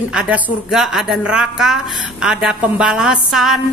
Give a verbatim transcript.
ada surga, ada neraka, ada pembalasan.